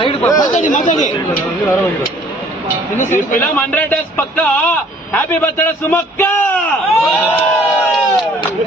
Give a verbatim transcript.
Film hundred days పక్క happy birthday సుమక్క.